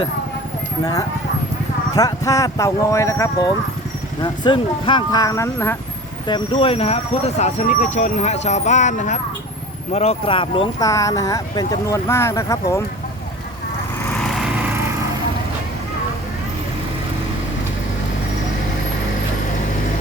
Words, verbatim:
นะฮะพระธาตุเต่างอยนะครับผมนะซึ่งข้างทางนั้นนะฮะเต็มด้วยนะฮะพุทธศาสนิกชนนะฮะชาวบ้านนะครับมารอกราบหลวงตานะฮะเป็นจำนวนมากนะครับผม